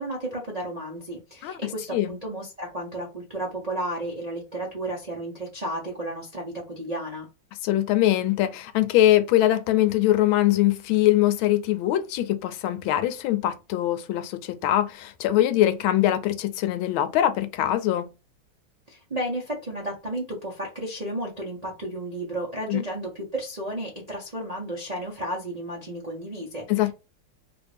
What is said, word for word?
nate proprio da romanzi Ah, e questo sì. appunto mostra quanto la cultura popolare e la letteratura siano intrecciate con la nostra vita quotidiana. Assolutamente. Anche poi l'adattamento di un romanzo in film o serie T V dici che possa ampliare il suo impatto sulla società? Cioè, voglio dire, cambia la percezione dell'opera per caso? Beh, in effetti un adattamento può far crescere molto l'impatto di un libro, Mh, raggiungendo più persone e trasformando scene o frasi in immagini condivise. esa